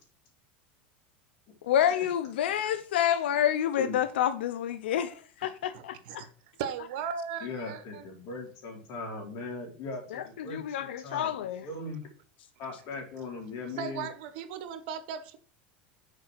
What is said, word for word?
Where you been, say where you been ducked off this weekend? Say word. You gotta take a break sometime, man. You gotta That's because you be out here trolling. Hop back on them. Yeah, say word. Were people doing fucked up shit?